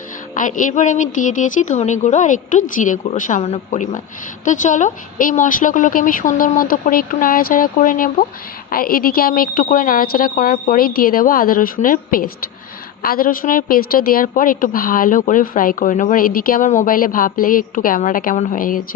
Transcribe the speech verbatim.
আর এরপর আমি দিয়ে দিয়েছি ধনে গুঁড়ো আর একটু জিরে গুঁড়ো সামান্য পরিমাণ। তো চলো এই মশলাগুলোকে আমি সুন্দর মতো করে একটু নাড়াচাড়া করে নেব। আর এদিকে আমি একটু করে নাড়াচাড়া করার পরেই দিয়ে দেবো আদা রসুনের পেস্ট। আদা রসুনের পেস্টটা দেওয়ার পর একটু ভালো করে ফ্রাই করে নেব। আর এদিকে আমার মোবাইলে ভাপ লেগে একটু ক্যামেরাটা কেমন হয়ে গেছে।